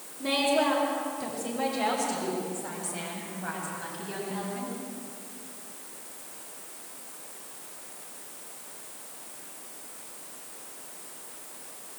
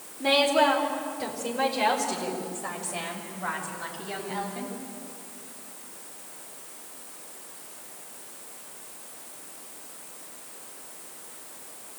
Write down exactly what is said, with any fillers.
May as well. Don't see much else to do, sighed Sam, rising like a young elephant.